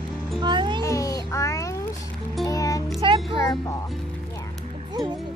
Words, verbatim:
orange, a orange, and purple. purple. Yeah.